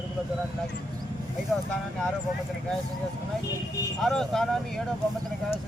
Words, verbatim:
జ్వరాన్ని లాగి ఐదవ స్థానాన్ని ఆరో బహుమతిని కైవసం చేసుకున్నాయి. ఆరో స్థానాన్ని ఏడో బహుమతిని కైవసం